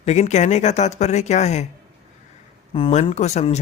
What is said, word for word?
लेकिन कहने का तात्पर्य क्या है? मन को समझा